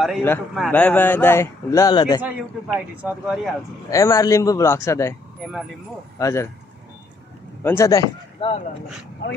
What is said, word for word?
by by दाइ ल ल दाइ एमआर लिम्बू भ्लग छ दाइ एमआर लिम्बू हजुर हुन्छ दाइ ल ल